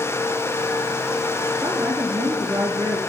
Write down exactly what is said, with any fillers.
Oh, I can use it right there.